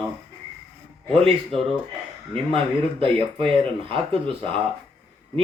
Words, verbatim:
ಪೊಲೀಸ್ನವರು ನಿಮ್ಮ ವಿರುದ್ಧ ಎಫ್ ಐ ಆರನ್ನು ಹಾಕಿದ್ರು ಸಹ